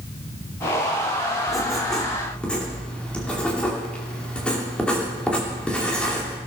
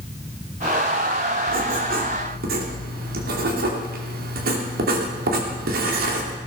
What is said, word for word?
(no speech)